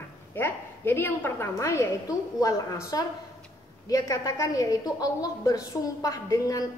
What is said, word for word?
Ya, jadi yang pertama yaitu wal asr, dia katakan yaitu Allah bersumpah dengan